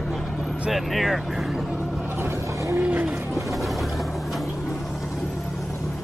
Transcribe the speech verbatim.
Sitting here.